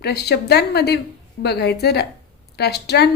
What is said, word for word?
शब्दांमध्ये बघायचं रा राष्ट्रां